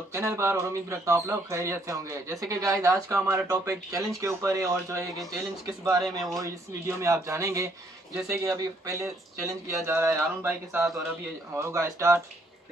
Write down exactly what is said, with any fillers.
Channel पर और उम्मीद रखता हूँ आप लोग खैरियत से होंगे। जैसे कि गाइस आज का हमारा टॉपिक चैलेंज के ऊपर है और जो है कि चैलेंज किस बारे में वो इस वीडियो में आप जानेंगे। जैसे कि अभी पहले चैलेंज किया जा रहा है हारून भाई के साथ और अभी होगा स्टार्ट।